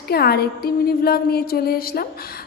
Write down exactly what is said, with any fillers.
আজকে আরেকটি mini blog নিয়ে চলে আসলাম।